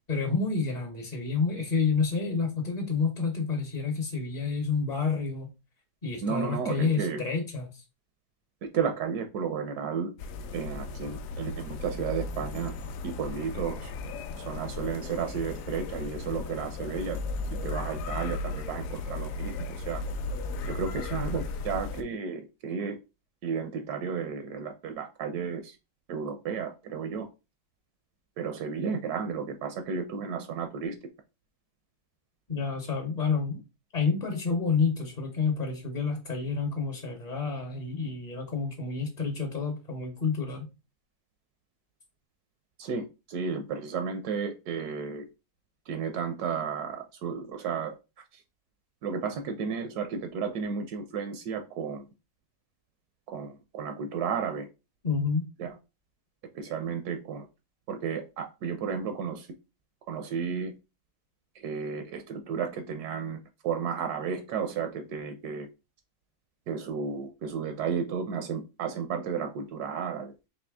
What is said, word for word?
Pero es muy grande, Sevilla es muy, es que yo no sé, la foto que tú mostraste pareciera que Sevilla es un barrio y es No, todas no, las no, es calles que, estrechas. es que las calles, por lo general, en, aquí en, en- en muchas ciudades de España y pueblitos, zonas suelen ser así de estrechas y eso es lo que la hace bella. Si te vas a Italia, también vas a encontrar lo mismo. O sea, yo creo que eso es algo ya que, que es identitario de, de la- de las calles europeas, creo yo. Pero Sevilla es grande, lo que pasa es que yo estuve en la zona turística. Ya, o sea, bueno, a mí me pareció bonito, solo que me pareció que las calles eran como cerradas y, y era como que muy estrecho todo, pero muy cultural. Sí, sí, precisamente eh, tiene tanta, su- o sea, lo que pasa es que tiene, su arquitectura tiene mucha influencia con, con, con la cultura árabe, Ujú. ¿ya? Especialmente con, porque ah, yo, por ejemplo, conocí, conocí eh, estructuras que tenían formas arabescas, o sea, que, te- que, que su, que su detalle y todo me hacen, hacen parte de la cultura árabe.